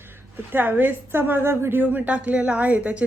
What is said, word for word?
तर त्यावेळेसचा माझा व्हिडिओ मी टाकलेला आहे, त्याचे